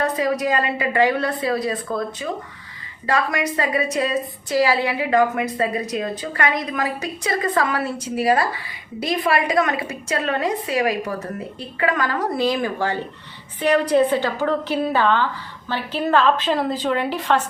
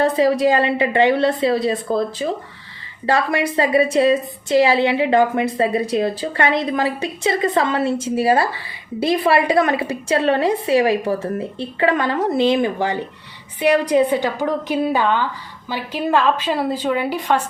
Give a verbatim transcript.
Save చేయాలంటే డ్రైవ్లో save చేసుకోవచ్చు. డాక్యుమెంట్స్ దగ్గర చే చేయాలి అంటే డాక్యుమెంట్స్ దగ్గర చేయొచ్చు. కానీ ఇది మనకి పిక్చర్కి సంబంధించింది కదా, డిఫాల్ట్గా మనకి పిక్చర్లోనే సేవ్ అయిపోతుంది. ఇక్కడ మనము నేమ్ ఇవ్వాలి. సేవ్ చేసేటప్పుడు కింద మనకి కింద ఆప్షన్ ఉంది చూడండి, ఫస్ట్